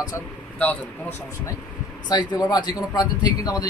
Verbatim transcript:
আচ্ছা দেওয়া যাবে, কোনো সমস্যা নাই। সাইজ দিতে পারবো। আর যে কোনো প্রান্ত থেকে কিন্তু আমাদের